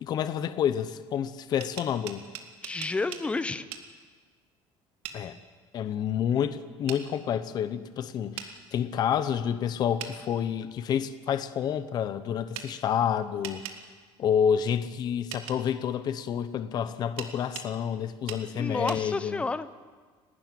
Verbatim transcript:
e começa a fazer coisas, como se estivesse sonâmbulo. Jesus! É, é muito, muito complexo ele. Tipo assim, tem casos do pessoal que foi, que fez, faz compra durante esse estado, ou gente que se aproveitou da pessoa para assinar procuração, nesse, usando esse remédio. Nossa Senhora!